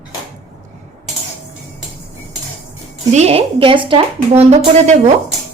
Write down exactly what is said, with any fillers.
দিয়ে গ্যাসটা বন্ধ করে দেব।